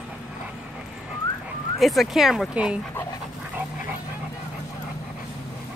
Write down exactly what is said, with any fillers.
It's a camera, King.